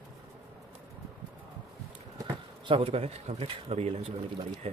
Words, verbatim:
साफ हो चुका है कंप्लीट। अभी ये लेंस लगाने की बारी है।